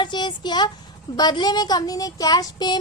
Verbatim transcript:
purchase किया, बदले में कंपनी ने कैश पे